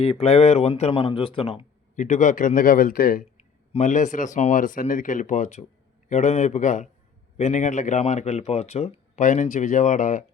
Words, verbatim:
ఈ ఫ్లైఓవర్ వంతెన మనం చూస్తున్నాం. ఇటుగా క్రిందగా వెళ్తే మల్లేశ్వర స్వామివారి సన్నిధికి వెళ్ళిపోవచ్చు. ఎడమవైపుగా వెన్నిగండ్ల గ్రామానికి వెళ్ళిపోవచ్చు. పైనుంచి విజయవాడ